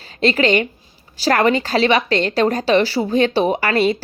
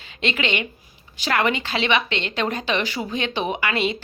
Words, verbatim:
इकडे श्रावणी खाली वागते तेवढ्यात शुभ येतो आणि